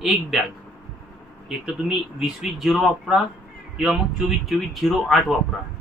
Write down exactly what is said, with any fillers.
एक बॅग एक तर तुम्ही वीस वीस झिरो वापरा किंवा मग चोवीस चोवीस झिरो आठ वापरा.